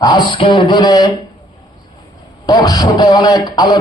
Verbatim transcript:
আজকের দিনে টকশোতে অনেক আলোচনা